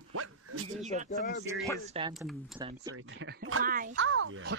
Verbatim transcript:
What? You, you got some serious phantom sense right there. Why? Oh! Yeah.